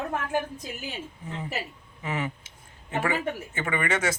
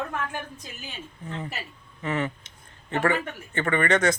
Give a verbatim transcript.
మాట్లాడుతుంది చెల్లి అని అక్కని ఇప్పుడు ఇప్పుడు వీడియో తీస్తా